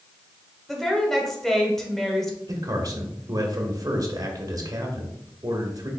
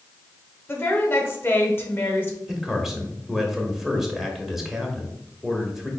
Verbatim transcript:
The very next day to Mary's And Carson, who had from the first acted as captain, ordered three